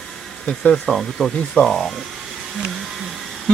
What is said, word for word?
เซนเซอร์สองคือตัวที่สอง